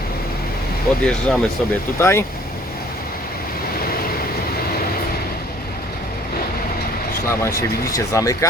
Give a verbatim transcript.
Podjeżdżamy sobie tutaj. Szlaban się, widzicie, zamyka.